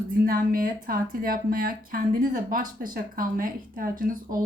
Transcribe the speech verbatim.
dinlenmeye, tatil yapmaya, kendinize baş başa kalmaya ihtiyacınız olduğu